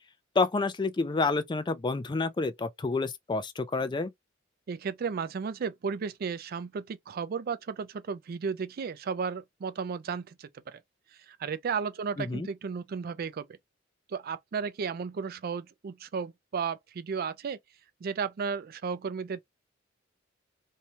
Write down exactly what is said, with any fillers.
তখন আসলে কিভাবে আলোচনাটা বন্ধ না করে তথ্যগুলো স্পষ্ট করা যায়? এক্ষেত্রে মাঝে মাঝে পরিবেশ নিয়ে সাম্প্রতিক খবর বা ছোট ছোট ভিডিও দেখিয়ে সবার মতামত জানতে যেতে পারে। আর এতে আলোচনাটা হুম, হুম। কিন্তু একটু নতুন ভাবে এগোবে। তো আপনারা কি এমন কোনো সহজ উৎসব বা ভিডিও আছে যেটা আপনার সহকর্মীদের